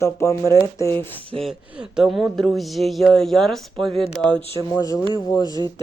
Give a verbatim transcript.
та помрете і все. Тому, друзі, я, я розповідаю, чи можливо жити